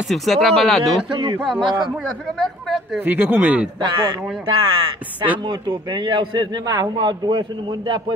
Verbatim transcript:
Se você é trabalhador... Se não for mais, as mulheres ficam meio com medo dele. Fica com medo. Tá, tá, tá muito bem. E aí vocês nem mais arrumam a doença no mundo depois.